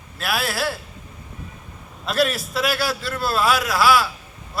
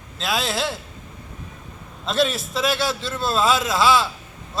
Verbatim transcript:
न्याय है? अगर इस तरह का दुर्व्यवहार रहा